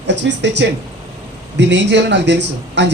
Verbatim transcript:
వచ్చి తెచ్చేయండి, దీన్ని ఏం చేయాలో నాకు తెలుసు అని